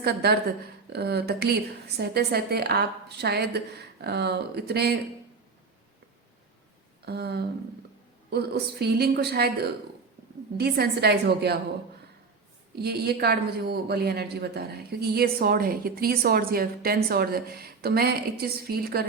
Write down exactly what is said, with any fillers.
का दर्द तकलीफ सहते सहते आप शायद इतने उस फीलिंग को शायद डिसेंसिटाइज हो गया हो। ये ये कार्ड मुझे वो वाली एनर्जी बता रहा है, क्योंकि ये सॉर्ड है, ये थ्री सॉर्ड्स या टेन सॉर्ड्स है। तो मैं एक चीज़ फील कर